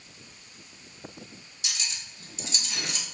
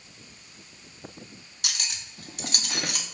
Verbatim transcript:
(no speech)